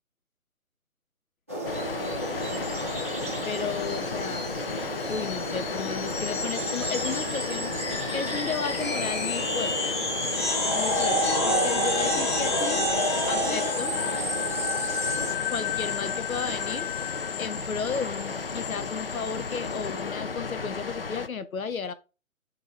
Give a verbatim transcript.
Pero, o sea, uy, no sé, como es que me pones como, es una situación, es un debate moral muy fuerte, muy fuerte, porque yo decir que sí, acepto cualquier mal que pueda venir en pro de un, quizás un favor que, o una consecuencia positiva que me pueda llegar a